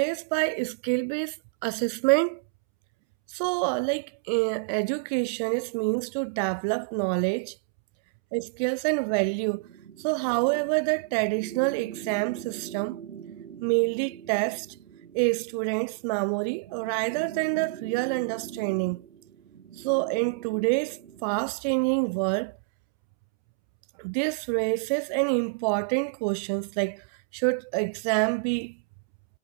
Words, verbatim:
replaced by skill-based assessment. So, uh, like uh, education is means to develop knowledge, skills, and value. So, however, the traditional exam system mainly tests a student's memory rather than the real understanding. So, in today's fast changing world, this raises an important questions like should exam be